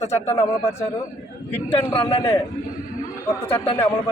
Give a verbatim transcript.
కొత్త చట్టాన్ని అమలుపరిచారు. Hit and run అనే కొత్త చట్టాన్ని అమలు